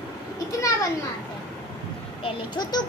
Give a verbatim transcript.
इतना बनवाते हैं। पहले छोटू